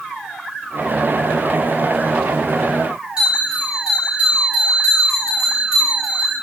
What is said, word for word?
(no speech)